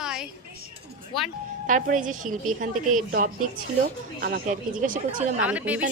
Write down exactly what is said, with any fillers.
তারপরে এই যে শিল্পী এখান থেকে টপ দেখছিল, আমাকে আর কি জিজ্ঞাসা করছিল মানে